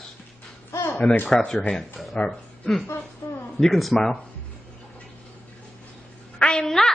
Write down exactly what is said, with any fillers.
And then cross your hand. Uh, you can smile. I am not